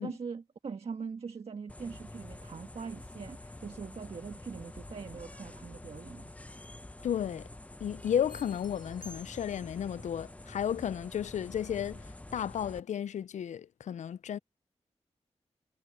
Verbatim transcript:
但嗯。是我感觉他们就是在那个电视剧里面昙花一现，就是在别的剧里面就再也没有看到他们的表演了。对，也也有可能我们可能涉猎没那么多，还有可能就是这些大爆的电视剧可能真